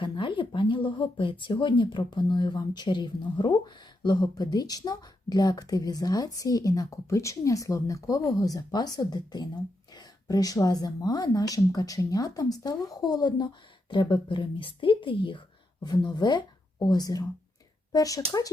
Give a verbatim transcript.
каналі Пані Логопед. Сьогодні пропоную вам чарівну гру логопедичну для активізації і накопичення словникового запасу дитини. Прийшла зима, нашим каченятам стало холодно, треба перемістити їх в нове озеро. Перша качечка